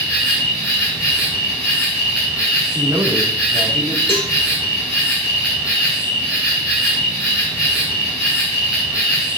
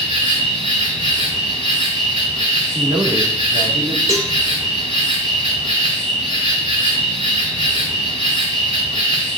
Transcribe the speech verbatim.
Sinaw eh. Dati mo.